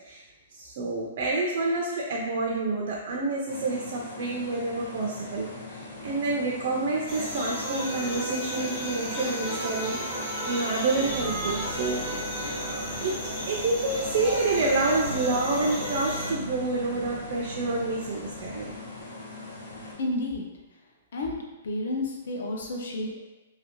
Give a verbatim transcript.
So parents want us to avoid, you know, the unnecessary suffering whenever possible, and then recognize this transform conversation into mutual understanding rather than conflict. So it, it you can say that it allows love and trust to grow, you know, without pressure or misunderstanding. Indeed. And parents, they also shape